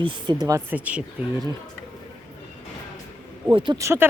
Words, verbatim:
двісті двадцять чотири. Ой, тут що-то